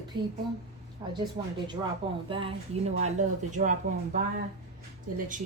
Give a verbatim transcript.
people, I just wanted to drop on by. You know I love to drop on by to let you